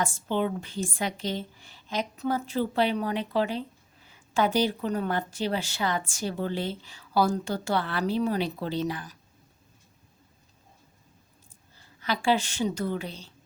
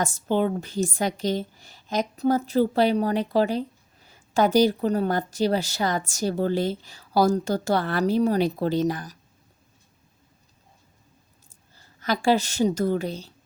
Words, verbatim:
Passport ভিসাকে একমাত্র উপায় মনে করে। তাদের কোনো মাতৃভাষা আছে বলে অন্তত আমি মনে করি না। আকাশ দূরে।